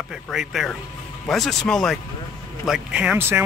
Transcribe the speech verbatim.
Right there. Why does it smell like like ham sandwich?